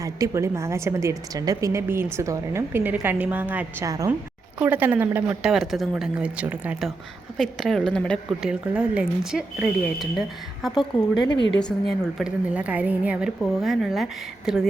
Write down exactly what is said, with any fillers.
അടിപൊളി മാങ്ങാ ചമ്മന്തി എടുത്തിട്ടുണ്ട്. പിന്നെ ബീൻസ് തോരനും പിന്നെ ഒരു കണ്ണിമാങ്ങ അച്ചാറും കൂടെ തന്നെ നമ്മുടെ മുട്ട വറുത്തതും കൂടെ അങ്ങ് വെച്ച് കൊടുക്കാം കേട്ടോ. അപ്പോൾ ഇത്രയേ ഉള്ളൂ, നമ്മുടെ കുട്ടികൾക്കുള്ള ലഞ്ച് റെഡി ആയിട്ടുണ്ട്. അപ്പോൾ കൂടുതൽ വീഡിയോസൊന്നും ഞാൻ ഉൾപ്പെടുത്തുന്നില്ല, കാര്യം ഇനി അവർ പോകാനുള്ള ധൃതി